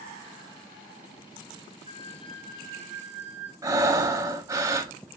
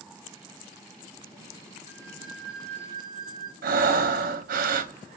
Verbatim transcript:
(no speech)